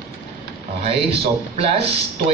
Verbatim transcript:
Okay, so plus twenty.